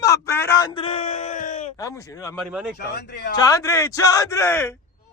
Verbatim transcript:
Ma per Andrea! Ah, musino, a Marimane. Ciao Andrea! Ciao Andrea! Ciao Andrea!